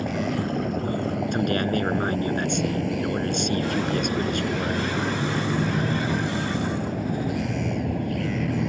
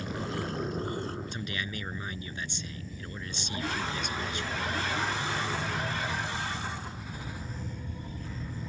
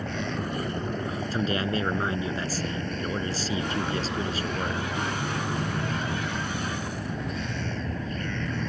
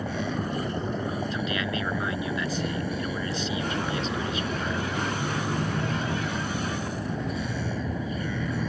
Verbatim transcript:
Someday I may remind you of that saying in order to see if you can be as good as you were.